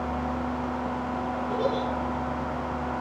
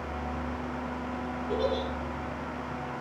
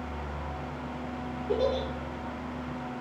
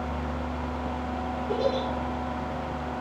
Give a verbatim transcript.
(no speech)